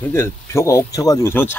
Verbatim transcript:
근데 벼가 엎쳐가지고 저